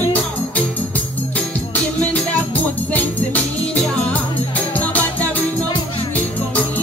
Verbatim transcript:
(no speech)